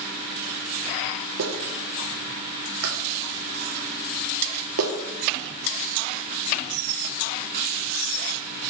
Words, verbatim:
(no speech)